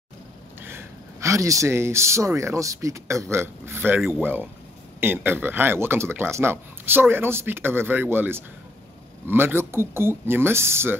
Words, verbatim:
How do you say, sorry, I don't speak ever very well in ever? Hi, welcome to the class. Now, sorry, I don't speak ever very well is Madakuku Nyemese